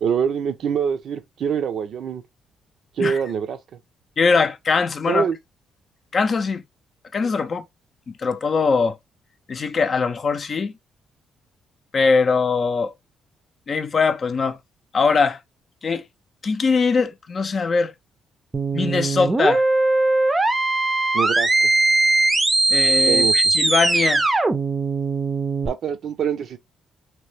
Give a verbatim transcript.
Pero a ver, dime, ¿quién va a decir, quiero ir a Wyoming, quiero ir a Nebraska? Quiero ir a Kansas. Bueno, no, Kansas sí. Kansas te lo, puedo, te lo puedo decir que a lo mejor sí. Pero de ahí fuera, pues no. Ahora, ¿qué, ¿quién quiere ir? No sé, a ver. Minnesota. Nebraska. Eh, Pennsylvania. Ah, espérate, un paréntesis.